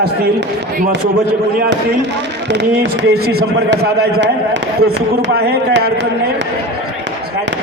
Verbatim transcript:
असतील किंवा सोबतचे कोणी असतील त्यांनी स्टेजशी संपर्क साधायचा आहे. तो सुखरूप आहे, काही अडचण नाही.